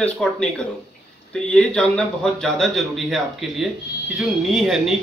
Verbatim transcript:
Squat नहीं करूँ। तो ये जानना बहुत ज़्यादा ज़रूरी है आपके लिए कि जो नी है, नी